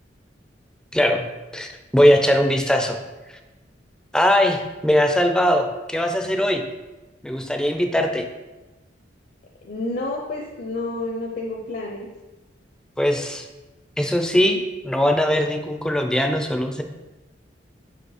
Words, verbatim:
Claro, voy a echar un vistazo. Ay, me has salvado. ¿Qué vas a hacer hoy? Me gustaría invitarte. No, pues no, no tengo planes. Pues eso sí, no van a ver ningún colombiano, solo se-